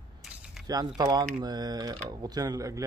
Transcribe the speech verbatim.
في عندي طبعا غطيان الاجلام